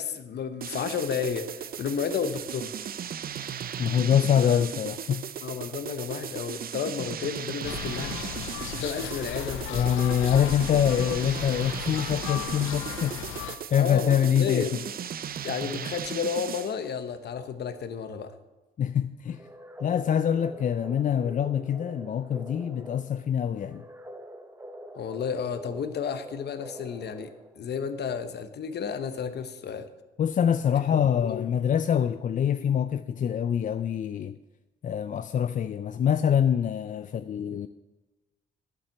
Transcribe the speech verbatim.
في عشر دقايق بنقوم معيدها والدكتور. الموضوع صعب أوي بصراحة. اه منظرنا كان وحش أوي، ثلاث مرتين قدام الناس كلها، قدام ألف من العيادة. يعني عارف أنت لسه في فترة في فترة شايف هتعمل إيه تاني؟ يعني ما خدش باله أول مرة، يلا تعالى خد بالك تاني مرة بقى. لا بس عايز أقول لك بأمانة بالرغم كده المواقف دي بتأثر فينا أوي يعني. والله اه. طب وانت بقى احكي لي بقى نفس ال... يعني زي ما انت سألتني كده انا اسألك نفس السؤال. بص أنا الصراحة المدرسة والكلية في مواقف كتير أوي أوي آه، مؤثرة فيا. مس- مثلا آه، في ال-